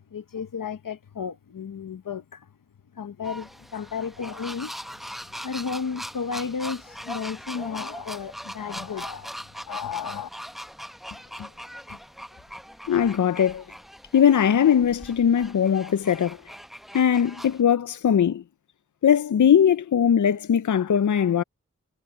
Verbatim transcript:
which is like at home mm, work. Compar- comparatively, our home providers are also not uh, that good. I got it. Even I have invested in my home office setup and it works for me. Plus, being at home lets me control my environment.